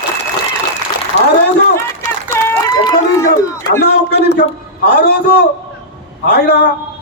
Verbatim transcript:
ఆ రోజు ఒక్క నిమిషం అన్నా ఒక్క నిమిషం ఆ రోజు ఆయన